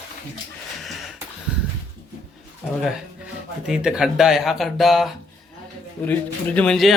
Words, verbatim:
बघा इथे इथे खड्डा आहे. हा खड्डा पूर्वी पूर्वी म्हणजे